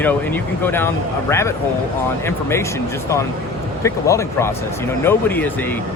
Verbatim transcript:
You know, and you can go down a rabbit hole on information just on pick a welding process. You know, nobody is a